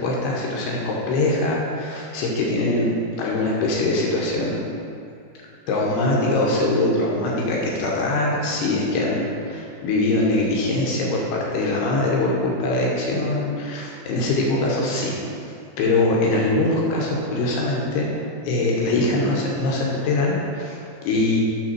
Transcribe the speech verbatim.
puestas en situaciones complejas, si es que tienen alguna especie de situación traumática o pseudotraumática que tratar, si es que han vivido en negligencia por parte de la madre por culpa de la adicción. En ese tipo de casos sí, pero en algunos casos, curiosamente, eh, las hijas no se, no se enteran y